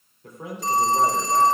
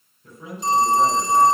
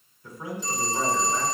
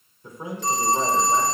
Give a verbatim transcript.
The front of the rudder